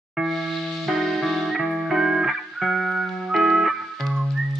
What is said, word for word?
(no speech)